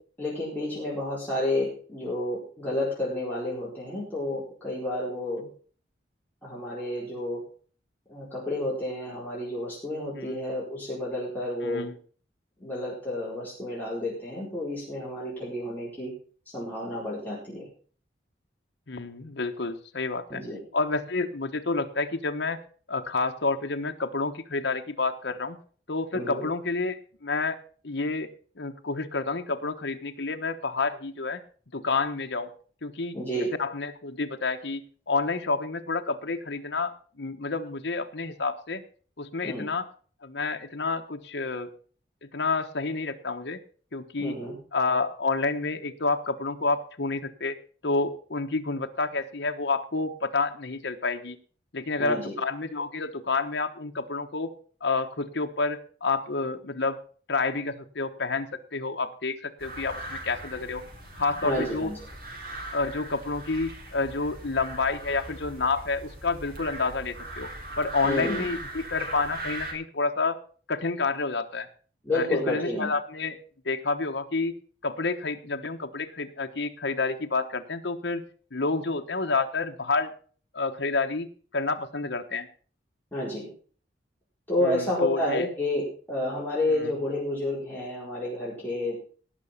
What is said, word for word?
लेकिन बीच में बहुत सारे जो गलत करने वाले होते हैं, तो कई बार वो हमारे जो अ, कपड़े होते हैं, हमारी जो वस्तुएँ होती हुँ। हैं, उसे बदल कर वो हुँ। गलत वस्तुएँ डाल देते हैं, तो इसमें हमारी ठगी होने की संभावना बढ़ जाती है। हुँ, बिल्कुल, सही बात है। जी। और वैसे मुझे तो लगता है कि जब मैं अ, ख़ास तौर पे जब मैं कपड़ों की खरीदारी की बात कर रहा हूँ, तो फिर हुँ, कपड़ों हुँ। के लिए मैं ये अ, कोशिश करता हूँ कि कपड़ों खरीदने के लिए मैं बाहर ही जो है दुकान में जाऊँ। क्योंकि जैसे जी। आपने खुद ही बताया कि ऑनलाइन शॉपिंग में थोड़ा कपड़े खरीदना उम, मतलब मुझे अपने हिसाब से उसमें इतना हुँ। अ, मैं इतना कुछ इतना सही नहीं लगता मुझे क्योंकि हुँ, हुँ। अ, ऑनलाइन में एक तो आप कपड़ों को आप छू नहीं सकते, तो उनकी गुणवत्ता कैसी है वो आपको पता नहीं चल पाएगी। लेकिन अगर हाँ आप जी। दुकान में जाओगे तो दुकान में आप उन कपड़ों को अ, खुद के ऊपर आप मतलब ट्राई भी कर सकते हो, पहन सकते हो, आप देख सकते हो कि आप उसमें कैसे लग रहे हो। ख़ास तौर हाँ पे जी, जो हाँ जी। अ, जो कपड़ों की अ, जो लंबाई है या फिर जो नाप है, उसका बिल्कुल अंदाज़ा ले सकते हो। पर ऑनलाइन में हुँ। ये कर पाना कहीं न कहीं थोड़ा-सा कठिन कार्य हो जाता है। अ, इस बिल्कुल वजह से कठिन शायद है। आपने देखा भी होगा कि कपड़े खरीद जब भी हम कपड़े खरीद अ, की खरीदारी की बात करते हैं, तो फिर लोग जो होते हैं वो ज़्यादातर बाहर अ, खरीदारी करना पसंद करते हैं। हाँ जी। तो हुँ, ऐसा तो होता ये है कि अ, हमारे जो हुँ। बूढ़े-बुजुर्ग हैं, हमारे घर के